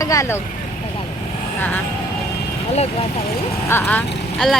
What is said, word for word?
Tagalog. Tagalog. Ah. Tagalog ba tayo? Ah ah. Ala